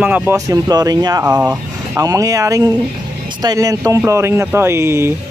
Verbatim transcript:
Mga boss, yung flooring niya, uh, ang mangyayaring style nitong flooring na to ay